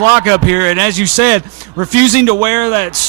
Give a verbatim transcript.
block up here, and as you said, refusing to wear that